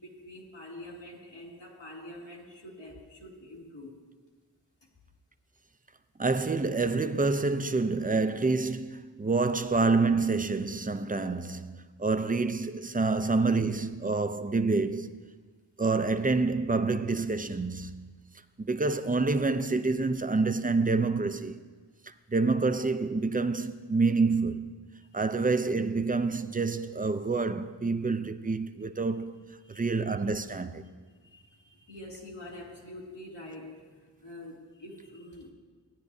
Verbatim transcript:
between parliament and the parliament should should improve. I feel every person should at least watch parliament sessions sometimes, or read su- summaries of debates, or attend public discussions. Because only when citizens understand democracy, democracy becomes meaningful. Otherwise, it becomes just a word people repeat without real understanding. Yes, you are absolutely right. Uh, if um,